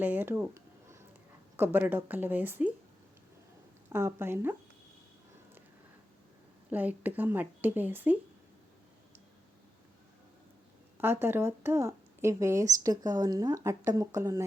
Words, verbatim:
layer కొబ్బరి డొక్కలు వేసి ఆ పైన లైట్గా మట్టి వేసి ఆ తర్వాత ఈ వేస్ట్గా ఉన్న అట్ట ముక్కలు ఉన్నాయి